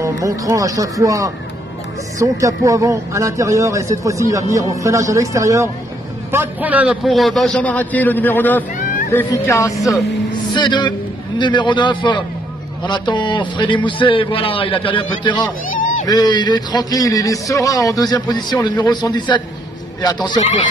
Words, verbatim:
En montrant à chaque fois son capot avant à l'intérieur et cette fois-ci il va venir au freinage à l'extérieur. Pas de problème pour Benjamin Ratier, le numéro neuf, efficace. C deux, numéro neuf. On attend Freddy Mousset, voilà, il a perdu un peu de terrain. Mais il est tranquille, il est serein en deuxième position, le numéro cent dix-sept. Et attention pour